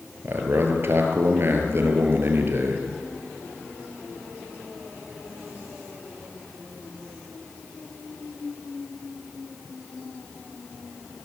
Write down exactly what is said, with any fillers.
I'd rather tackle a man than a woman any day.